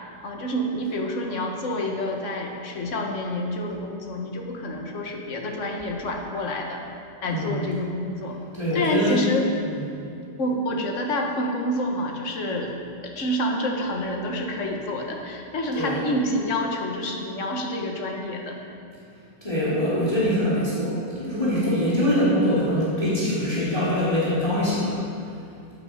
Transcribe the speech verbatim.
啊，就是你比如说你要做一个在学校里面研究的工作，你就不可能说是别的专业转过来的来做这个工作。对，我但是其觉得，实嗯，我我觉得大部分工作嘛，就是呃智商正常的人都是可以做的，但是他的对。硬性要求就是你要是这个专业的。对，我我觉得你说的没错。如果你做研究类的工作，可能对基础知识要要求会更高一些吧。